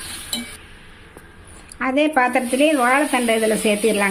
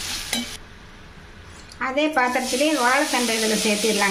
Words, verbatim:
அதே பாத்திரத்திலே வாழைத்தண்டை இதில் சேர்த்திடலாம்.